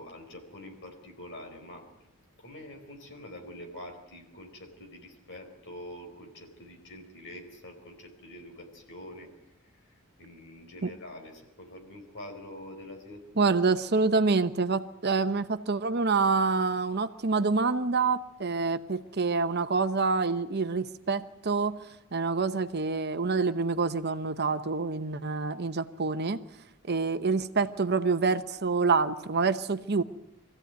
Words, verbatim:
al Giappone in particolare, ma come funziona da quelle parti il concetto di rispetto, il concetto di gentilezza, il concetto di educazione in generale? Se puoi farmi un quadro della situazione. Guarda, assolutamente, fa- eh, mi hai fatto proprio una- un'ottima domanda, eh, perché è una cosa, il, il rispetto è una cosa che, una delle prime cose che ho notato in, eh, in Giappone, e il rispetto proprio verso l'altro, ma verso chiunque.